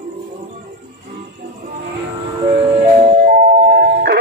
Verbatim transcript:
(no speech)